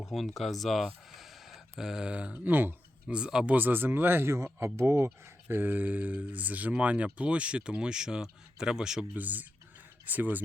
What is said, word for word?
Гонка за, е, ну, або за землею, або е, зжимання площі, тому що треба, щоб сівозміна